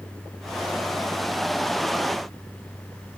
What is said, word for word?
(no speech)